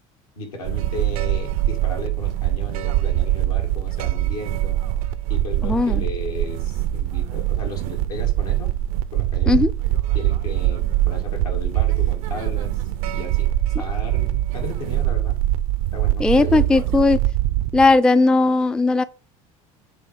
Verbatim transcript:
literalmente dispararles con los cañones, dañar el barco, se van hundiendo, y pues los oh. que les, o sea, los que les pegas con eso, con los cañones, uh-huh. tienen que ponerse a reparar el barco con tablas y así. Estar tan entretenido, la verdad. Está bueno. Epa, qué cool. La verdad no, no la